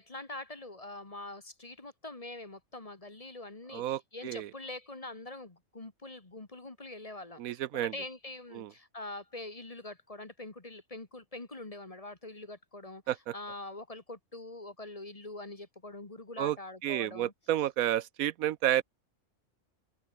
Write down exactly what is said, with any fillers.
ఎట్లాంటి ఆటలు ఆహ్, మా స్ట్రీట్ మొత్తం మేమే. మొత్తం మా గల్లీలు అన్నీ ఏం ఓకే. చెప్పులు లేకుండా అందరం గుంపులు, గుంపులు గుంపులుగా ఎళ్ళేవాళ్ళం. నిజమే అండి. ఒకటేంటి హ్మ్, హ్మ్. ఆహ్, పె ఇల్లులు కట్టుకోవడం అంటే పెంకుటిల్లు పెంకులు పెంకులుండేవన్నమాట. వాటితో ఇల్లు కట్టుకోవడం. ఆహ్, ఒకళ్ళు కొట్టు, ఒకళ్ళు ఇల్లు అని చెప్పుకోవడం, గురుగులాట ఓకే. ఆడుకోవడం. మొత్తం ఒక స్ట్రీట్‌ని తయారు